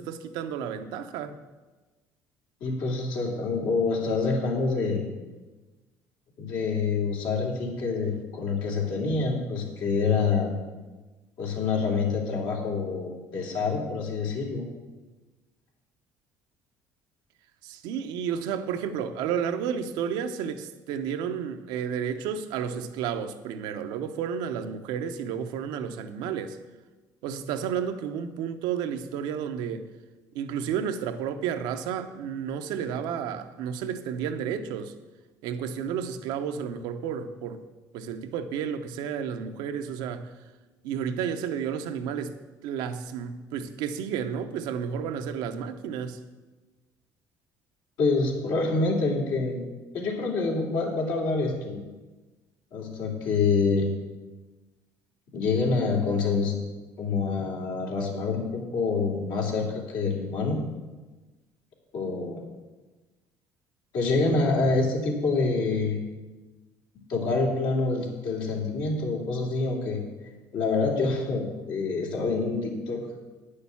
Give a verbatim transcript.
estás quitando la ventaja. Y pues o, sea, o estás dejando de, de usar el fin que, con el que se tenía, pues que era pues una herramienta de trabajo pesado, por así decirlo. Sí, y o sea, por ejemplo, a lo largo de la historia se le extendieron eh, derechos a los esclavos primero, luego fueron a las mujeres y luego fueron a los animales. O sea, estás hablando que hubo un punto de la historia donde inclusive nuestra propia raza no se le daba, no se le extendían derechos. En cuestión de los esclavos, a lo mejor por, por pues el tipo de piel, lo que sea, de las mujeres, o sea, y ahorita ya se le dio a los animales. Las, pues, ¿qué siguen, no? Pues a lo mejor van a ser las máquinas. Pues probablemente que, pues yo creo que va, va a tardar esto hasta que lleguen a consenso, como a razonar un poco más cerca que el humano, o pues lleguen a, a este tipo de tocar el plano del, del sentimiento o cosas así, aunque la verdad yo eh, estaba viendo un TikTok